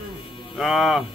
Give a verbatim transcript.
Ah.